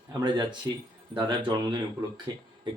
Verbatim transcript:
আমরা যাচ্ছি দাদার জন্মদিন উপলক্ষে